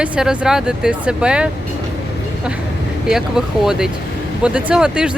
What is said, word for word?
Розрадити себе, як виходить. Бо до цього тижня